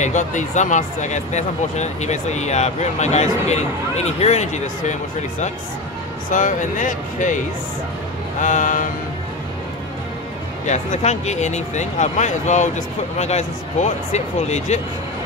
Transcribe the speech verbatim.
I've got these Zamas, I guess that's unfortunate. He basically uh, ruined my guys from getting any hero energy this turn, which really sucks. So in that case, um, yeah, since I can't get anything, I might as well just put my guys in support, except for Legic.